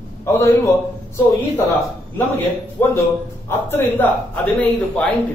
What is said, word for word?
ಹೌದಾ ಇಲ್ವೋ? ಸೊ ಈ ತರ ನಮಗೆ ಒಂದು ಹತ್ತರಿಂದ ಹದಿನೈದು ಪಾಯಿಂಟ್